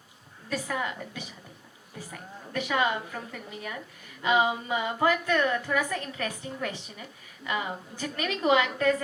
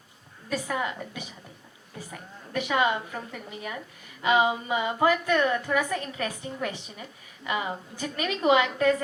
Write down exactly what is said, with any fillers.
दिशा दिशा दिशा दिशा from फिल्मियान। बहुत थोड़ा सा इंटरेस्टिंग क्वेश्चन है। uh, जितने भी को एक्टर्स